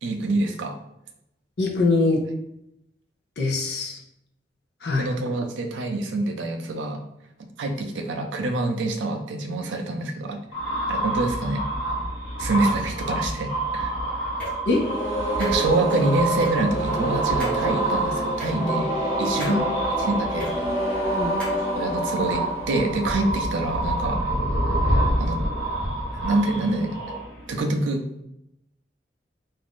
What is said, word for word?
いい国ですか？いい国です。はい。僕の友達でタイに住んでたやつは、帰ってきてから車運転したわって自問されたんですけど、あれ、あれ本当ですかね？住んでた人からして。えなんか小学にねん生ぐらいの時に友達がタイ行ったんですよ。タイで一週間、一年だけ親の都合で行って、で、帰ってきたら、なんか、あの、なんて、なんで、トゥクトゥク